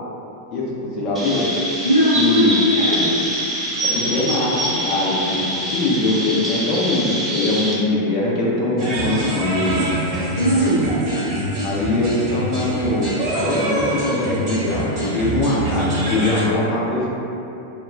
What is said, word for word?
Isso, você já ouviu? É problemático, cara. É impossível. Ele é tão. Ele é um filme de guerra que ele tem um romance com ele. Aí ele não tá no. Teve um ataque que ele ia matar uma coisa.